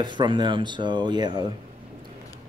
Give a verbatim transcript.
from them. So yeah,